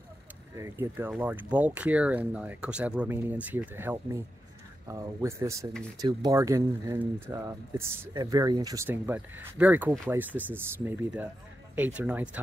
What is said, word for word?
uh, get a large bulk here, and uh, of course I have Romanians here to help me uh, with this and to bargain, and uh, it's uh, very interesting, but very cool place. This is maybe the eighth or ninth time